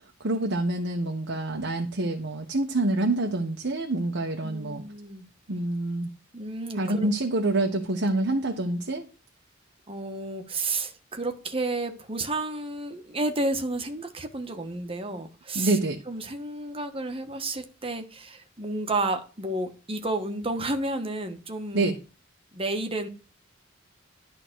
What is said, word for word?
그러고 나면은 뭔가 나한테 뭐 칭찬을 한다든지 뭔가 이런 뭐 음. 음 음 다른 그렇 식으로라도 보상을 한다든지. 어 그렇게 보상에 대해서는 생각해 본 적 없는데요. 네네. 좀 생각을 해 봤을 때 뭔가 뭐 "이거 운동하면은 좀 네. 내일은"